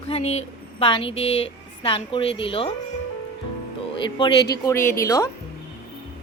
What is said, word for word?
একটুখানি পানি দিয়ে স্নান করে দিল, তো এরপর রেডি করিয়ে দিল।